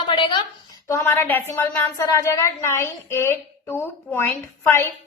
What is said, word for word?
पड़ेगा, तो हमारा डेसिमल में आंसर आ जाएगा nine eight two point five.